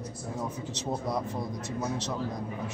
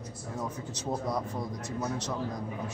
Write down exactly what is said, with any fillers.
You know, if we could swap that for the team winning something, then I'm